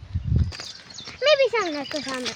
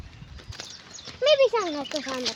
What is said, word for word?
मैं भी सांगा तो सांगा